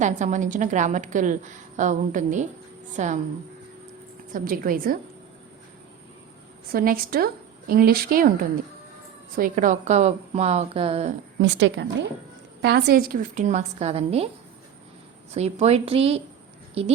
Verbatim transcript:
దానికి సంబంధించిన గ్రామటికల్ ఉంటుంది సబ్జెక్ట్ వైజ్. సో నెక్స్ట్ ఇంగ్లీష్కి ఉంటుంది. సో ఇక్కడ ఒక్క మా ఒక మిస్టేక్ అండి, ప్యాసేజ్కి ఫిఫ్టీన్ మార్క్స్ కాదండి. సో ఈ పోయిట్రీ